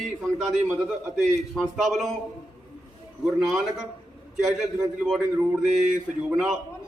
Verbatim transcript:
ਸੰਗਤਾਂ ਦੀ ਮਦਦ ਅਤੇ ਸੰਸਥਾ ਵੱਲੋਂ Guru Nanak charitable dispensary laboratory road ਦੇ ਸਹਿਯੋਗ ਨਾਲ